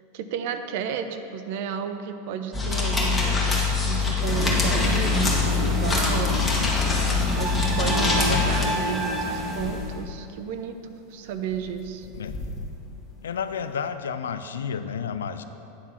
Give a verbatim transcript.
Que tem arquétipos, né, algo que pode ser a gente pode trabalhar nesses pontos. Que bonito saber disso. É, é na verdade a magia, né, a magia.